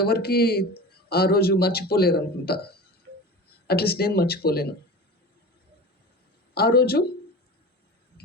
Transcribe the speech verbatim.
ఎవరికి ఆ రోజు మర్చిపోలేరు అనుకుంటా, అట్లీస్ట్ నేను మర్చిపోలేను. ఆ రోజు